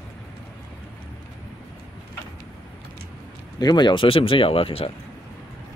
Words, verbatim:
你今日游水識唔識游呀？其實